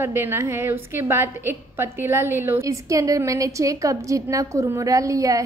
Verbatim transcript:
कर देना है। उसके बाद एक पतीला ले लो, इसके अंदर मैंने छह कप जितना कुरमुरा लिया है।